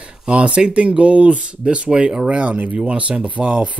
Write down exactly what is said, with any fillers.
Uh, same thing goes this way around. If you want to send the file